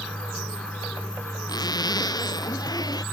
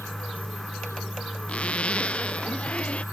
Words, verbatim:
(no speech)